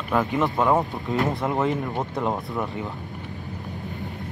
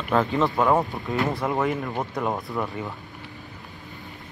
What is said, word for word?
Aquí nos paramos porque vimos algo ahí en el bote de la basura arriba.